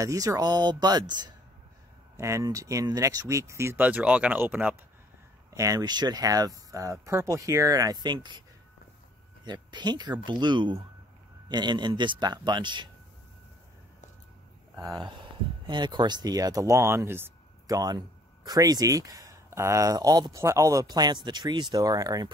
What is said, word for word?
These are all buds, and in the next week these buds are all going to open up, and we should have uh, purple here, and I think they're pink or blue in, in, in this bunch. Uh, and of course the uh, the lawn has gone crazy. Uh, all the pl all the plants, the trees though, are, are in